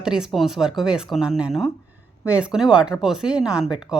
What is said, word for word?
Three spoons వరకు వేసుకున్నాను నేను. వేసుకుని వాటర్ పోసి నానబెట్టుకోవాలి.